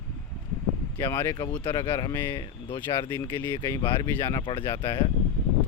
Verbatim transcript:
कि हमारे कबूतर अगर हमें दो चार दिन के लिए कहीं बाहर भी जाना पड़ जाता है